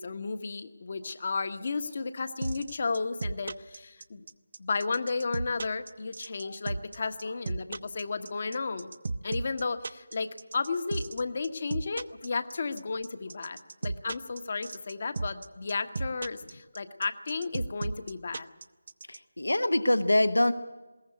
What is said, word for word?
or movie which are used to the casting you chose, and then by one day or another you change like the casting, and the people say what's going on. And even though, like, obviously when they change it, the actor is going to be bad. Like, I'm so sorry to say that, but the actors like acting is going to be bad. Yeah, because they don't